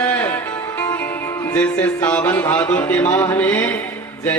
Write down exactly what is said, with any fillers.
जैसे सावन भादों के माह में